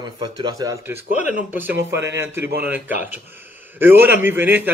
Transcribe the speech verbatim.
il fatturato delle altre squadre e non possiamo fare niente di buono nel calcio. E ora mi venite a